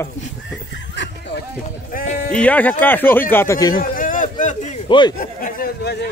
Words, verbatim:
E acha cachorro e gato aqui, viu? Oi!